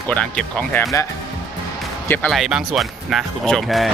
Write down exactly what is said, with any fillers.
โกดังเก็บของแถมและเก็บอะไรบางส่วนนะคุณผู้ชม